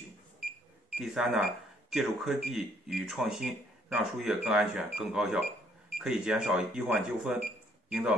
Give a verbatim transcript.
第三呢，借助科技与创新，让输液更安全、更高效，可以减少医患纠纷，营造